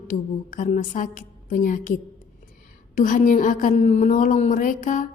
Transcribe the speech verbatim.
tubuh karena sakit penyakit. Tuhan yang akan menolong mereka